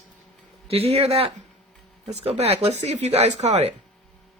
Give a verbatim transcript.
Did you hear that? Let's go back. Let's see if you guys caught it.